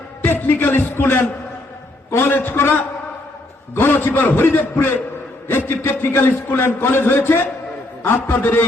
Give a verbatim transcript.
Technical school and college করা, গলচিপার হরিদেবপুরে একটি technical school and college হয়েছে। আপনাদের এই